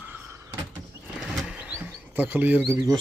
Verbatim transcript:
Takılı yeri de bir göster.